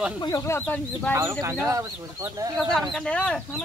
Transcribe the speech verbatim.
บ่ยกแล้วตอนสบายดีเด้อพี่น้องที่เขาสร้างกันเด้อ